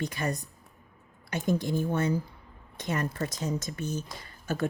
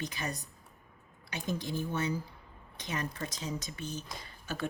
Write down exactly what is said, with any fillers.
because I think anyone can pretend to be a good